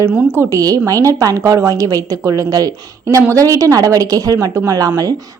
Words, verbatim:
முன்கூட்டியே minor PAN card வாங்கி வைத்துக் கொள்ளுங்கள். இந்த முதலீட்டு நடவடிக்கைகள் மட்டுமல்லாமல்